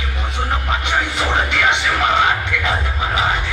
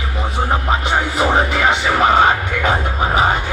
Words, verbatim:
मोजून पंचेचाळीस सोडते असे मराठी मराठी